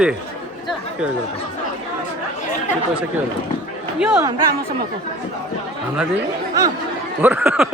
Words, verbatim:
के पैसा के यो हाम्रो आमासम्मको हाम्रा देवी